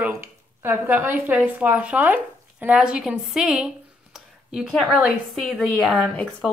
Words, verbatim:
I've got my face wash on, and as you can see, you can't really see the um, exfoliation